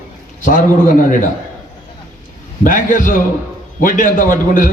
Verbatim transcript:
sir కూడా అన్నాడు, ఇక్కడ బ్యాంకర్స్ వడ్డీ అంతా పట్టుకుంటే